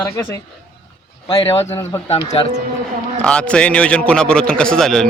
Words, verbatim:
कसं आहे पायऱ्या वाजूनच फक्त आमची अडचण. आजचं हे नियोजन कोणाबरोबर कसं झालं?